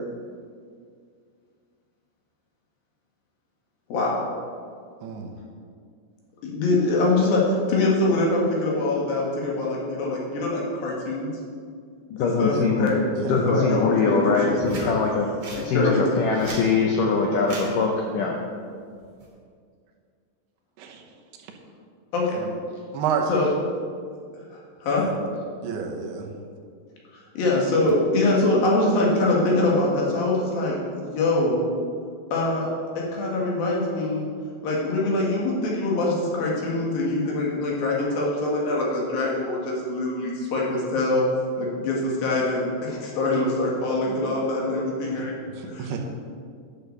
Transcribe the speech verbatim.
The I'm just like to be honest, whenever I'm thinking about all of that, I'm thinking about, like, you know, like you know, like, cartoons and Doesn't stuff? seem that doesn't Like, seem real, right? It seems kinda like a it seems like a fantasy, sort of like out of a book, yeah. Okay. My So Huh? yeah. Yeah, yeah. Yeah, so yeah, so I was just, like, kinda thinking about that, so I was just like, "Yo," uh, it kinda reminds me, like, maybe, like, you would think you would watch these cartoons and you think, like like Dragon Tales or something like that, like a dragon would just literally swipe his tail against the sky, then stars would start falling and all that and everything, right?